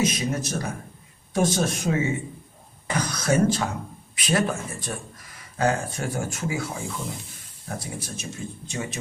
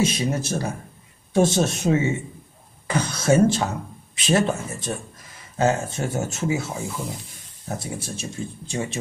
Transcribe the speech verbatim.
类型的字呢，都是属于横长撇短的字，哎，所以说处理好以后呢，那这个字就比就就。